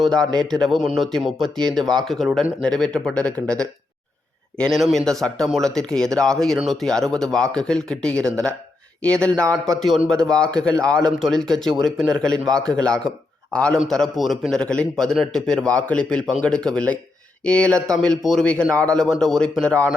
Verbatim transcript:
மசோதா நேற்றிரவு முன்னூற்றி முப்பத்தி ஐந்து வாக்குகளுடன் நிறைவேற்றப்பட்டிருக்கின்றது. எனினும் இந்த சட்டமூலத்திற்கு எதிராக இருநூற்றி அறுபது வாக்குகள் கிட்டியிருந்தன. இதில் நாற்பத்தி ஒன்பது வாக்குகள் ஆளும் தொழிற்கட்சி உறுப்பினர்களின் வாக்குகளாகும். ஆளும் தரப்பு உறுப்பினர்களின் பதினெட்டு பேர் வாக்களிப்பில் பங்கெடுக்கவில்லை. ஈழத்தமிழ் பூர்வீக நாடாளுமன்ற உறுப்பினரான